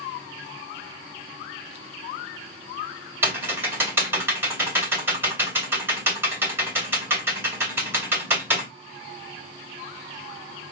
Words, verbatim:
(no speech)